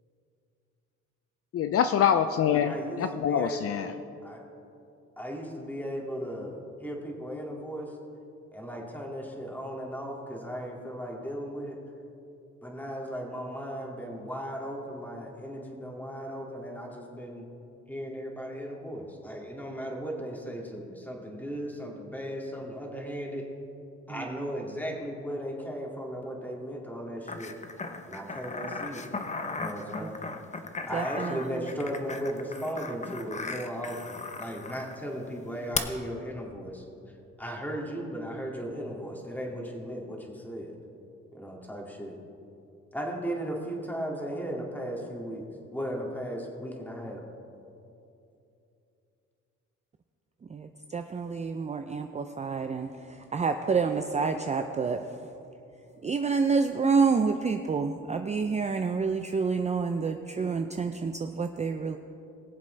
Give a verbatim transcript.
Yeah, that's what I was saying. I used That's to what be I was able saying. I I used to be able to hear people inner voice and like turn that shit on and off because I ain't feel like dealing with it. But now it's like my mind been wide open, my energy been wide open, and I just been hearing everybody inner voice. Like it don't matter what they say to me, something good, something bad, something underhanded. I know exactly where they came from and what they meant on that shit, and I can't unsee it. You know what I'm saying? I actually been Definitely. struggling with responding to it more often, like not telling people, "Hey, I hear your inner voice. I heard you, but I heard your inner voice. That ain't what you meant, what you said." You know, type shit. I done did it a few times in here in the past few weeks. Well, in the past week and a half. Yeah, it's definitely more amplified, and I have put it on the side chat, but even in this room with people, I be hearing and really truly knowing the true intentions of what they really